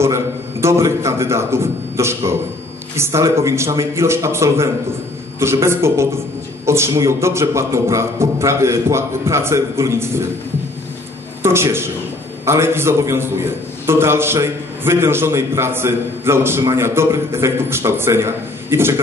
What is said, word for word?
dobrych kandydatów do szkoły i stale powiększamy ilość absolwentów, którzy bez kłopotów otrzymują dobrze płatną pra, pra, pra, pracę w górnictwie. To cieszy, ale i zobowiązuje do dalszej, wytężonej pracy dla utrzymania dobrych efektów kształcenia i przekazania